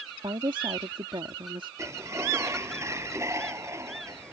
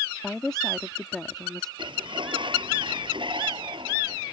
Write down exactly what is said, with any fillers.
By the side of the bed was